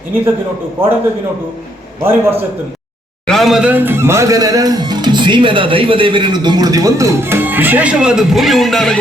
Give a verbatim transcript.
ಇನ್ನಿತ ದಿನೊಟ್ಟು ಕೋಡಂಬೆ ದಿನೊಟ್ಟು ಬಾರಿ ವರ್ಷ ರಾಮದ ಮಾಗನನ ಸೀಮೆದ ದೈವ ದೇವರನ್ನು ದುಂಬುಡಿದಿ ಒಂದು ವಿಶೇಷವಾದ ಭೂಮಿ ಉಂಡಾದ